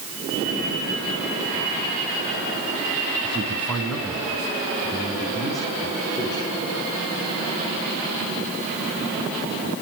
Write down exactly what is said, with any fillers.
If you can find nothing else, then you use fish.